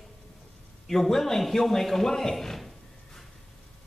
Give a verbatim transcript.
you're willing, He'll make a way.